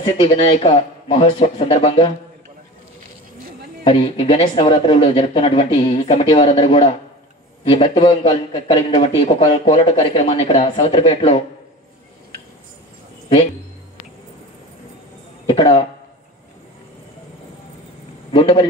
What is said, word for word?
సిద్ధి వినాయక మహోత్సవం సందర్భంగా మరి ఈ గణేష్ నవరాత్రులు జరుపుతున్నటువంటి ఈ కమిటీ వారందరూ కూడా ఈ భక్తిభావం కలిగినటువంటి కోలాట కార్యక్రమాన్ని ఇక్కడ సవత్రపేటలో ఇక్కడ గుండెపల్లి